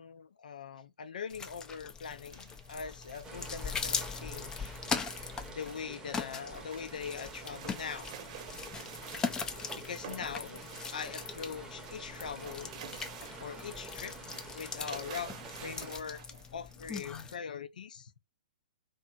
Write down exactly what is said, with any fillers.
um, unlearning over planning as a fundamentally change the way that uh, the way that I travel now. Because now I approach each travel or each trip with a rough framework of pri- priorities